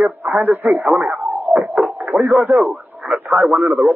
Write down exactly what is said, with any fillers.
Behind the seat. Now, let me have it. What are you going to do? I'm going to tie one end of the rope